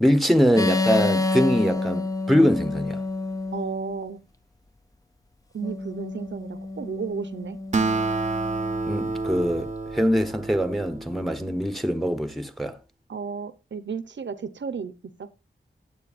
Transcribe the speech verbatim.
밀치는 약간 등이 약간 붉은 생선이야. 어, 등이 붉은 생선이라고 꼭 먹어보고 싶네. 음, 그 해운대 산태에 가면 정말 맛있는 밀치를 먹어볼 수 있을 거야. 어, 밀치가 제철이 있어?